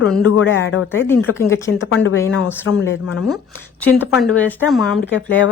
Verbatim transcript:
రెండు కూడా యాడ్ అవుతాయి. దీంట్లోకి ఇంకా చింతపండు వేయన అవసరం లేదు. మనము చింతపండు వేస్తే మామిడికాయ ఫ్లేవర్